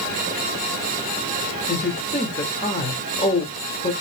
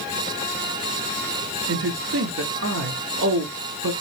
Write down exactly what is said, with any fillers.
And to think that I, oh, but